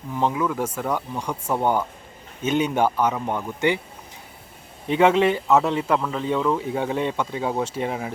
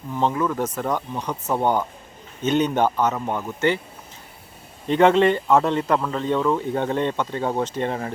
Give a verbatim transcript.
ಮಂಗಳೂರು ದಸರಾ ಮಹೋತ್ಸವ ಇಲ್ಲಿಂದ ಆರಂಭ ಆಗುತ್ತೆ. ಈಗಾಗಲೇ ಆಡಳಿತ ಮಂಡಳಿಯವರು ಈಗಾಗಲೇ ಪತ್ರಿಕಾಗೋಷ್ಠಿಯನ್ನು ನಡೆಸಿ